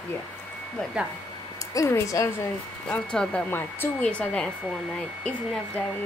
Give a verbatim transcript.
Yeah, but that. Anyways, I was I'll talk about my two weeks I got in Fortnite. Even after that.